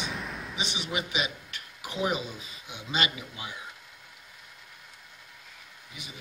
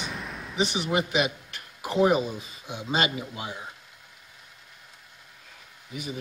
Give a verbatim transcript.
This is with that coil of uh, magnet wire. These are the